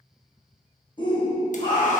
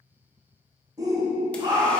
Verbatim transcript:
(no speech)